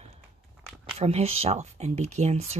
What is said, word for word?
from his shelf and began